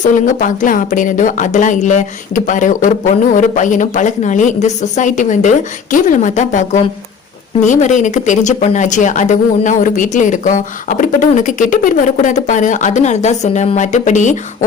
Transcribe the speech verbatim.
சொல்லுங்க பார்க்கலாம் அப்படின்னதோ, அதெல்லாம் இல்ல, இங்க பாரு, ஒரு பொண்ணு ஒரு பையனும் பழகினாலே இந்த சொசைட்டி வந்து கேவலமா தான் பார்க்கும். நீ வர எனக்கு தெரிஞ்ச பொண்ணாச்சு, அதுவும் ஒன்னா ஒரு வீட்டுல இருக்கும், அப்படிப்பட்ட உனக்கு கெட்ட பேர் வரக்கூடாது பாரு, அதனாலதான் சொன்னேன். மற்றபடி